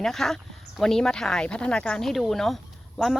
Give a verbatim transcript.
นะคะวันนี้มาถ่ายพัฒนาการให้ดูเนาะว่ามะ